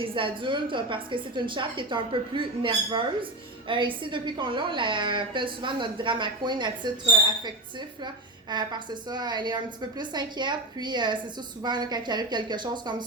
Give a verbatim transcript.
Les adultes, parce que c'est une chatte qui est un peu plus nerveuse. Euh, ici, depuis qu'on l'a, on l'appelle souvent notre drama queen à titre affectif, là, euh, parce que ça, elle est un petit peu plus inquiète, puis euh, c'est ça, souvent, là, quand il arrive quelque chose comme ça,